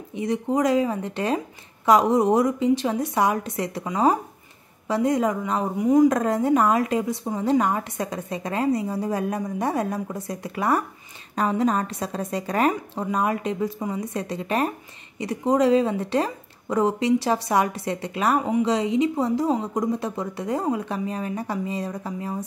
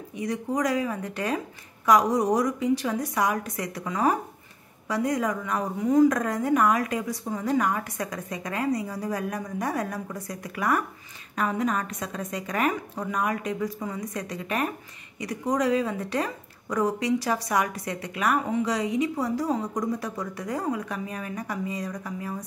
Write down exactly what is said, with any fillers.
இது கூடவே வந்துட்டு ஒரு ஒரு பிஞ்ச் வந்து சால்ட் சேர்த்துக்கணும். இப்போ வந்து இதில் நான் ஒரு மூன்றரைலேருந்து நாலு டேபிள் ஸ்பூன் வந்து நாட்டு சர்க்கரை சேர்க்குறேன். நீங்கள் வந்து வெல்லம் இருந்தால் வெல்லம் கூட சேர்த்துக்கலாம். நான் வந்து நாட்டு சர்க்கரை சேர்க்குறேன். ஒரு நாலு டேபிள் ஸ்பூன் வந்து சேர்த்துக்கிட்டேன். இது கூடவே வந்துட்டு ஒரு பிஞ்ச் ஆஃப் சால்ட் சேர்த்துக்கலாம். உங்கள் இனிப்பு வந்து உங்கள் குடும்பத்தை பொறுத்தது. உங்களுக்கு கம்மியாக வேணால் கம்மியாக, இதை விட கம்மியாகவும்